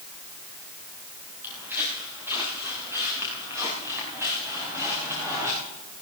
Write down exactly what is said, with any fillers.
(no speech)